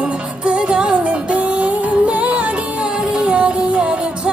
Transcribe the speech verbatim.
뜨거운